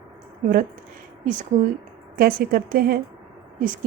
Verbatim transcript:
व्रत। इसको कैसे करते हैं, इसकी